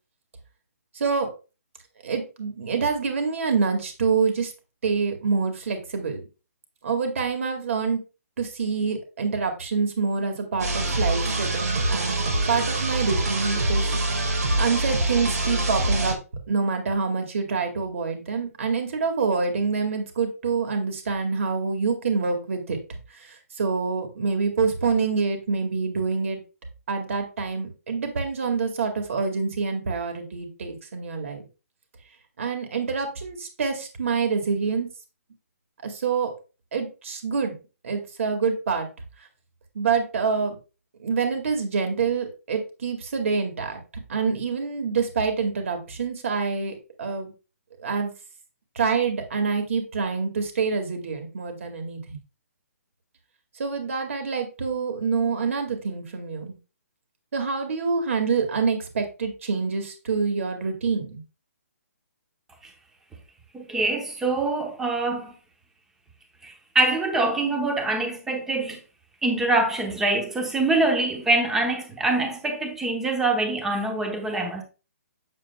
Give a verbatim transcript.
So it it has given me a nudge to just stay more flexible. Over time, I've learned to see interruptions more as a part of life rhythm and part of my routine because unsaid things keep popping up no matter how much you try to avoid them. And instead of avoiding them, it's good to understand how you can work with it. So maybe postponing it, maybe doing it at that time. It depends on the sort of urgency and priority it takes in your life. And interruptions test my resilience, so it's good, it's a good part, but uh, when it is gentle it keeps the day intact. And even despite interruptions, i uh, i've tried and I keep trying to stay resilient more than anything. So with that, I'd like to know another thing from you. So how do you handle unexpected changes to your routine? Okay, so uh, as you were talking about unexpected interruptions, right? So similarly, when unex- unexpected changes are very unavoidable, I must